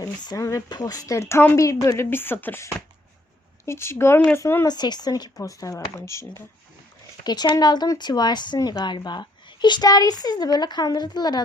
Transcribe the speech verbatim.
Ve poster tam bir böyle bir satır. Hiç görmüyorsun ama seksen iki poster var bunun içinde. Geçen de aldım Twice'ın galiba. Hiç dergisizdi, böyle kandırdılar